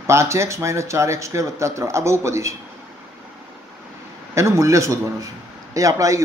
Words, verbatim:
પાંચ x minus ચાર x square વત્તા ત્રણ આ બહુપદી છે, એનું મૂલ્ય શોધવાનું છે. એ આપણે આવી